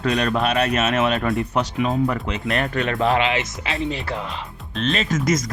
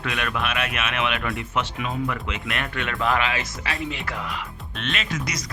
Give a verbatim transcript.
Trailer बाहर आ गया आने वाला ट्वेंटी फर्स्ट नवंबर को एक नया ट्रेलर बाहर आया इस एनिमे का। Let this